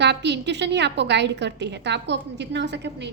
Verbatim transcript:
तो आपकी इंट्यूशन ही आपको गाइड करती है। तो आपको जितना हो सके अपने